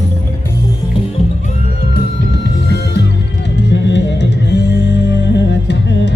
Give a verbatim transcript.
(no speech)